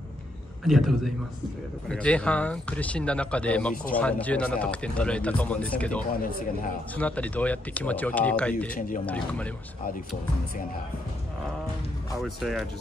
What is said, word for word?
ありがとうございます。前半苦しんだ中で、まあ、後半じゅうなな得点取られたと思うんですけど、そのあたりどうやって気持ちを切り替えて取り組まれました？